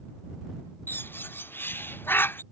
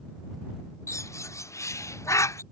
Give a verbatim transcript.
(no speech)